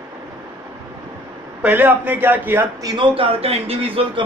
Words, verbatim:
पहले आपने क्या किया, तीनों कार का इंडिविजुअल